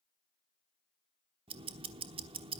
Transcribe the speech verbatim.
(no speech)